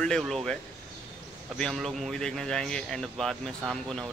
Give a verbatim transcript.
Full day vlog है। अभी हम लोग मूवी देखने जाएंगे एंड बाद में शाम को नव